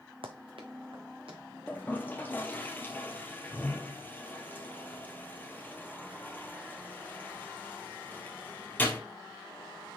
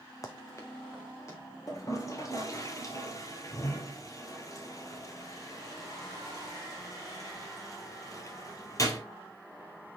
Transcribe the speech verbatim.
(no speech)